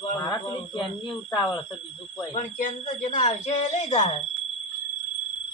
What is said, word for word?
મારા પેલી ચેનની ઉતાવળ છે બીજું કોઈ પણ ચેન તો જેને આવશે એ લઈ જાય.